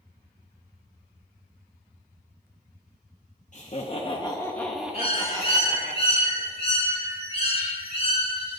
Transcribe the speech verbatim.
(no speech)